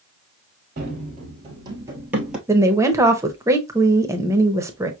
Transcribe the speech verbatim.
Then they went off with great glee and many whispering.